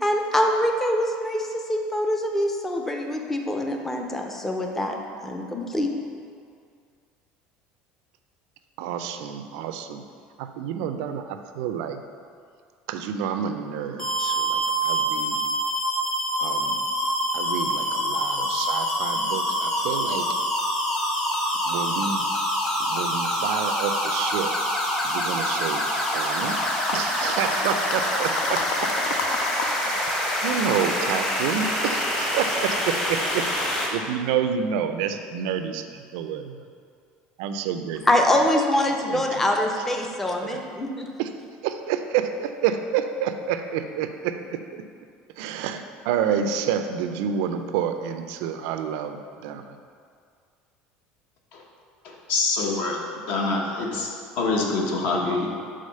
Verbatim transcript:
And um, Rika, it was nice to see photos of you celebrating with people in Atlanta. So with that, I'm complete. Awesome, awesome. I, you know, Donna, I feel like, because you know I'm a nerd, so like I read, um, I read like a lot of sci-fi books. I feel like when we when we fire up the ship, we're gonna say, Donna. Hello, Captain. If you know, you know. That's nerdy stuff. Don't worry. I'm so grateful. I always wanted to go to outer space, so I'm in. All right, Chef, did you want to pour into our love, Donna? So, Donna, it's always good to have you